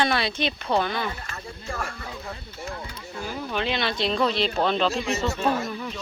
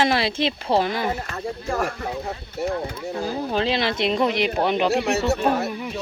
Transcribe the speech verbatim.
nói thì phỏ nó, họ liên nó chính có gì bỏ đó thì thì cũng không.